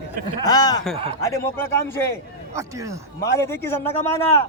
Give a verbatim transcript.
हा अरे मोकळं काम शे माले देखी सन्ना का मागा